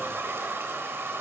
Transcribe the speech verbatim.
(no speech)